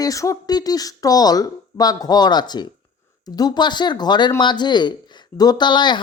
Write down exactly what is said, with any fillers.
তেষট্টিটি stall বা ঘর আছে। দুপাশের ঘরের মাঝে দোতলায়